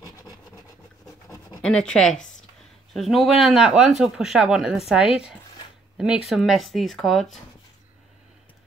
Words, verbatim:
in a chest. So there's no win on that one, so push that one to the side. They make some mess, these cards.